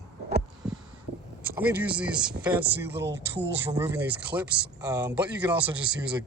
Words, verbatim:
I'm going to use these fancy little tools for removing these clips, um, but you can also just use a